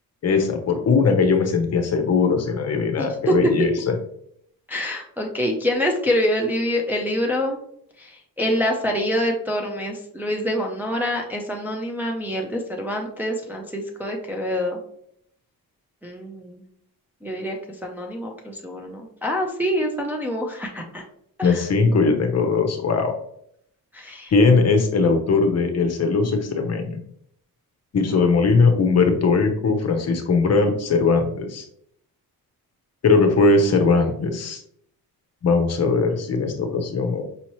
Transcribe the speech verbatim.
Esa, por una que yo me sentía seguro sin adivinar. Qué belleza. Ok, ¿quién escribió el, libi- el libro El Lazarillo de Tormes? Luis de Gonora, es anónima, Miguel de Cervantes, Francisco de Quevedo. Mm, yo diría que es anónimo, pero seguro no. Ah, sí, es anónimo. De cinco yo tengo dos. Wow. ¿Quién es el autor de El celoso extremeño? Tirso de Molina, Humberto Eco, Francisco Umbral, Cervantes. Creo que fue Cervantes. Vamos a ver si en esta ocasión.